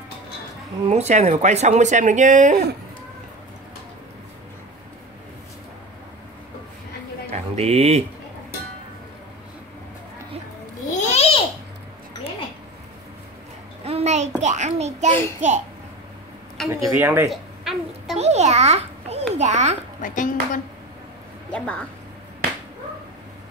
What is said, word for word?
Muốn xem thì phải quay xong mới xem được nhé. Càng đi. Đi. Mày cả mày chân trẻ. Mày tivi ăn đi. Ăn cái gì vậy? Cái gì vậy? Bỏ chân con. Dạ bỏ.